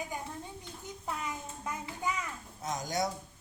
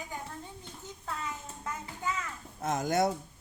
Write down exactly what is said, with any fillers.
แต่มันไม่มีที่ไปไปไม่ได้อ่าแล้ว